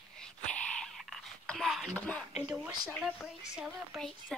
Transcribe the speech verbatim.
Yeah. Come on, come on. And do we celebrate, celebrate, celebrate.